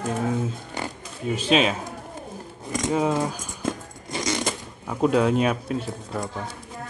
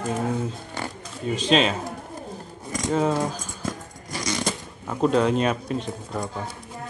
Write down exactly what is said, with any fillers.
Ini fuse-nya ya. Ya, aku udah nyiapin sih beberapa.